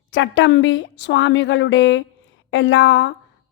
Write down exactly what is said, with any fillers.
ചട്ടമ്പി സ്വാമികളുടെ എല്ലാ